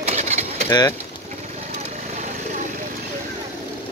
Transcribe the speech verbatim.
He.